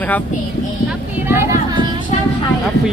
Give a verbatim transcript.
ครับรับฟรีได้นะคะรับฟรี